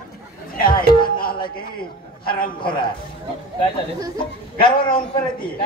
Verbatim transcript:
काय नाला की हराम खोरा काय झालं घरावर राहून परत ये